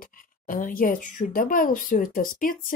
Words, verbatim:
Я чуть-чуть добавил все это, специи.